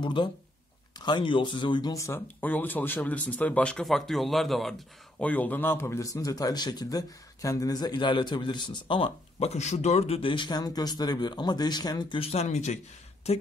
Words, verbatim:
Burada hangi yol size uygunsa o yolu çalışabilirsiniz. Tabii başka farklı yollar da vardır. O yolda ne yapabilirsiniz? Detaylı şekilde kendinize ilerletebilirsiniz. Ama bakın şu dördü değişkenlik gösterebilir. Ama değişkenlik göstermeyecek